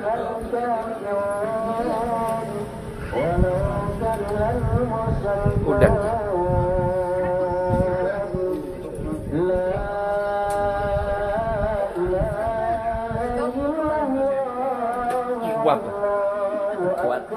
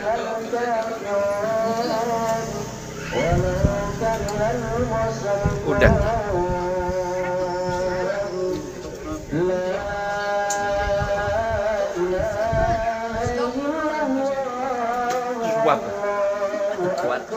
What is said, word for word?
Udah. Kuat. Kuat.